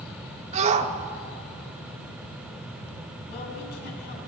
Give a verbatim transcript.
But we can't help